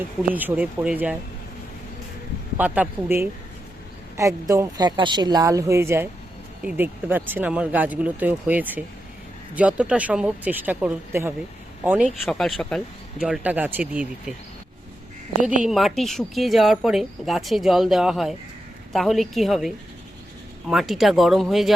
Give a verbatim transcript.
কুড়ি ঝরে পড়ে যায়, পাতা পুড়ে একদম ফ্যাকাশে লাল হয়ে যায়। এই দেখতে পাচ্ছেন আমার গাছগুলোতেও হয়েছে। যতটা সম্ভব চেষ্টা করতে হবে অনেক সকাল সকাল জলটা গাছে দিয়ে দিতে। যদি মাটি শুকিয়ে যাওয়ার পরে গাছে জল দেওয়া হয় তাহলে কি হবে, মাটিটা গরম হয়ে যাবে।